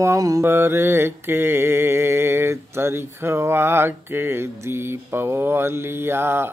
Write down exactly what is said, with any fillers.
अंबरे के तरिखवा के दीपवलिया